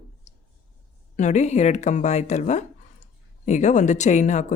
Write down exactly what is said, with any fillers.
ನೋಡಿ ಎರಡು ಕಂಬ ಆಯ್ತಲ್ವ. ಈಗ ಒಂದು ಚೈನ್ ಹಾಕು